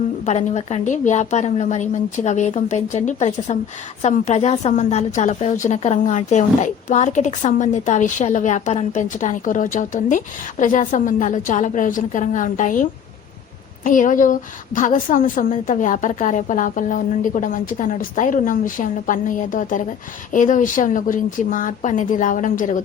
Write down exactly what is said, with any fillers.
పడనివ్వకండి. వ్యాపారంలో మరి మంచిగా వేగం పెంచండి. ప్రజా సం ప్రజా సంబంధాలు చాలా ప్రయోజనకరంగా అయితే ఉంటాయి. మార్కెట్కి సంబంధిత విషయాల్లో వ్యాపారాన్ని పెంచడానికి రోజు అవుతుంది. ప్రజా సంబంధాలు చాలా ప్రయోజనకరంగా ఉంటాయి. ఈరోజు భాగస్వామి సంబంధిత వ్యాపార కార్యకలాపాల నుండి కూడా మంచిగా నడుస్తాయి. రుణం విషయంలో పన్ను ఏదో తరగ ఏదో విషయంలో గురించి మార్పు అనేది రావడం జరుగుతుంది.